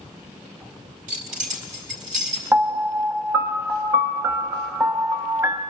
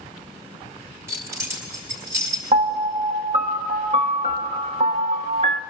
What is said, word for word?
(no speech)